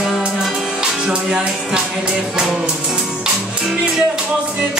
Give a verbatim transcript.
Yo ya está muy lejos, muy lejos de